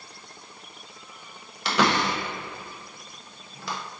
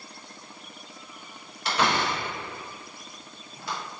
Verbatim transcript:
(no speech)